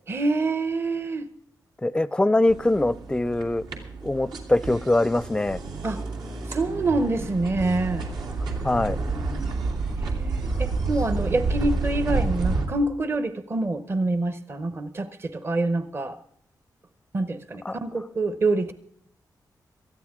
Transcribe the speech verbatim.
へえ。で、え、こんなに来んのっていう思った記憶がありますね。あ、そうなんですね。はい。え、もうあの焼肉以外のなんか韓国料理とかも頼みました。なんかあのチャプチェとかああいうなんか、なんていうんですかね、韓あ、国料理的。